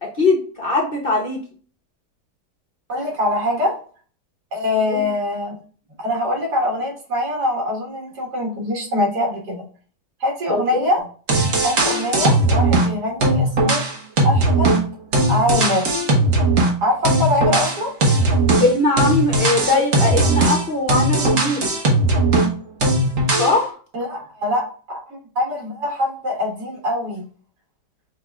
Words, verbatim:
اكيد عدت عليكي. اقول لك على حاجه. آه انا هقول لك على اغنيه تسمعيها، انا اظن ان انت ممكن ما تكونيش سمعتيها قبل كده. هاتي اوكي. اغنيه هاتي اغنيه واحد بيغني اسمه احمد عامر. عارفه احمد عامر اصلا؟ ابن عم آه، ده يبقى ابن اخو عامر منير، صح؟ لا لا، احمد عامر ده حد قديم قوي.